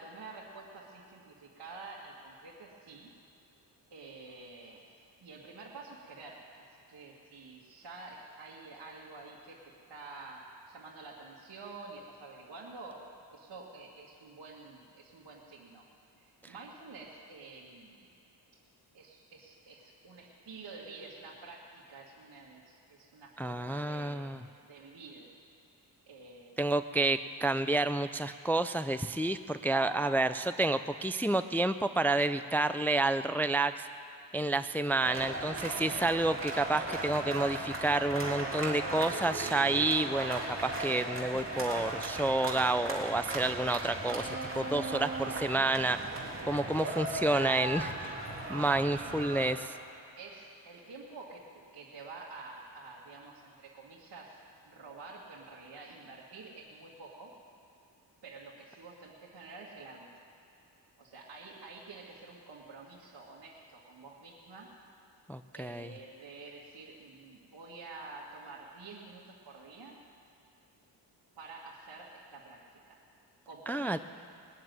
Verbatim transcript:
Una respuesta así simplificada y concreta es sí. Eh, y el primer paso es querer. Que si ya hay algo ahí que te está llamando la atención y estás averiguando, eso eh, es, un buen, es un buen signo. Mindfulness eh, es, es, es un estilo de vida, es una práctica, es una, es una ah. de, de vivir. Eh, tengo que cambiar muchas cosas, decís, porque a, a ver, yo tengo poquísimo tiempo para dedicarle al relax en la semana, entonces si es algo que capaz que tengo que modificar un montón de cosas, ya ahí, bueno, capaz que me voy por yoga o hacer alguna otra cosa, tipo dos horas por semana, como cómo funciona en mindfulness. Es el tiempo que, que te va a, a, digamos, entre comillas, robar, pero en realidad invertir es muy poco, pero lo que sí vos tenés que generar es el hábito. O sea, ahí, ahí tiene que ser un compromiso honesto con vos misma. Ok. De, de decir, voy a tomar diez minutos por día para hacer esta práctica. Como ah.